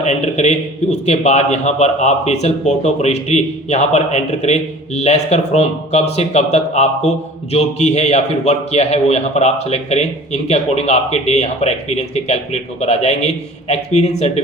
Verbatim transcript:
Enter करें, फिर उसके बाद यहाँ पर आप स्पेशल पोर्ट ऑफ रजिस्ट्री यहाँ पर एंटर करें। लेस्कर फ्रॉम कब से कब तक आपको जॉब की है या फिर वर्क किया है वो यहाँ पर आप सेलेक्ट करें। इनके अकॉर्डिंग आपके डे यहाँ पर एक्सपीरियंस के कैलकुलेट होकर आ जाएंगे। Experience certificate